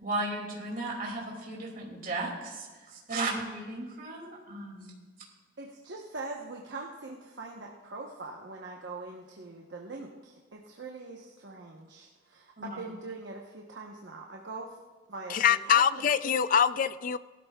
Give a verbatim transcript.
While you're doing that, I have a few different decks that I've been reading from. Um, it's just that we can't seem to find that profile when I go into the link. It's really strange. Um, I've been doing it a few times now. I go via... Kat, I'll get you, I'll get you